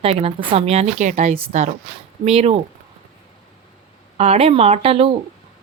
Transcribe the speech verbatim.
తగినంత సమయాన్ని కేటాయిస్తారు. మీరు ఆడే మాటలు